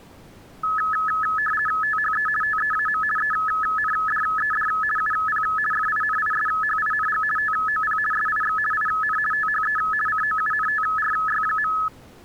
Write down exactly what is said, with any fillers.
(no speech)